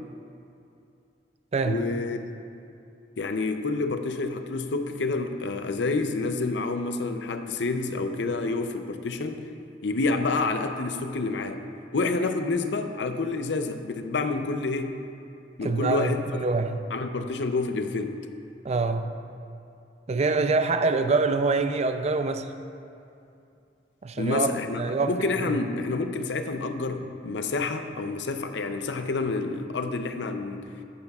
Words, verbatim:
فاهم. يعني كل بارتيشن يتحط له ستوك كده، آه، ازايز ينزل معاهم مثلا حد سيلز او كده يقف في البارتيشن يبيع بقى على قد الستوك اللي معاه، واحنا ناخد نسبه على كل ازازه بتتباع من كل ايه، من كل تتباع من واحد كل واحد. عامل بارتيشن جوه في الايفنت. اه، غير غير حق الإيجار اللي هو يجي يأجره مثلا عشان يقف مثلا احنا يقف في ممكن احنا الإيفنت. احنا ممكن ساعتها نأجر مساحه او مسافه، يعني مساحه كده من الارض اللي احنا هن-